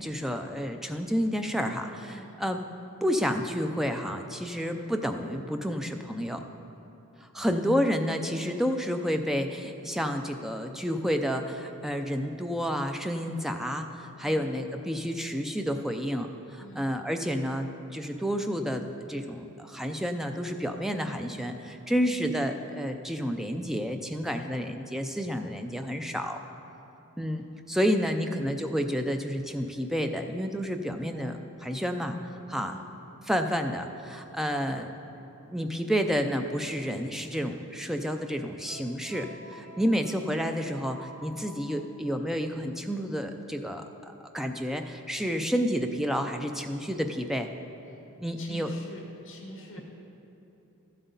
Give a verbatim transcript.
就说呃澄清一件事儿哈，呃，不想聚会哈，其实不等于不重视朋友。很多人呢，其实都是会被像这个聚会的呃人多啊、声音杂，还有那个必须持续的回应，呃，而且呢，就是多数的这种寒暄呢，都是表面的寒暄，真实的呃这种连接、情感上的连接、思想的连接很少。嗯，所以呢，你可能就会觉得就是挺疲惫的，因为都是表面的寒暄嘛，哈，泛泛的，呃，你疲惫的呢不是人，是这种社交的这种形式。你每次回来的时候，你自己有有没有一个很清楚的这个呃感觉，是身体的疲劳还是情绪的疲惫？你你有？